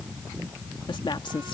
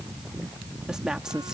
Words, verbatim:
This map since